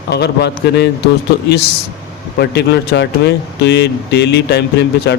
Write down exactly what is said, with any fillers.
अगर बात करें दोस्तों इस पर्टिकुलर चार्ट में, तो ये डेली टाइम फ्रेम पे चार्ट